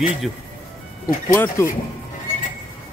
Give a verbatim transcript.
vídeo o quanto